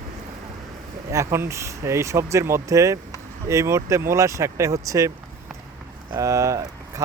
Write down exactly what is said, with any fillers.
এখন এই সবজির মধ্যে এই মুহূর্তে মূলার শাকটাই হচ্ছে